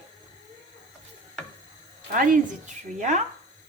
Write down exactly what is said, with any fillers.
غادي نزيد شويه